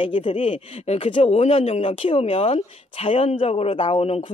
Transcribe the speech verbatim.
애기들이 그저 오 년 육 년 키우면 자연적으로 나오는